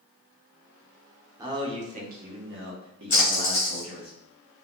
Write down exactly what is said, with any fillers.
Oh, you think you know, being allowed cultures.